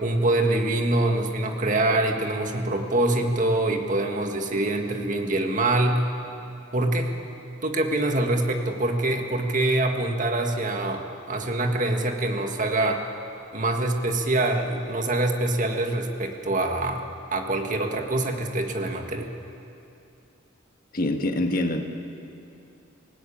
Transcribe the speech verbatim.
un poder divino nos vino a crear y tenemos un propósito y podemos decidir entre el bien y el mal. ¿Por qué? ¿Tú qué opinas al respecto? ¿Por qué, por qué apuntar hacia, hacia una creencia que nos haga más especial, nos haga especiales respecto a, a cualquier otra cosa que esté hecho de materia? Sí, enti- entiendo.